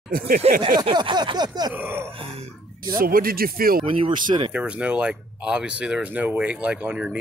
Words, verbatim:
So what did you feel when you were sitting? There was no, like, obviously there was no weight, like, on your knee.